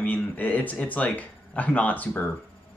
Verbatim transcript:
I mean, it's, it's like, I'm not super